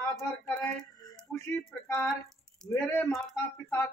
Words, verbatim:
आदर करें, उसी प्रकार मेरे माता पिता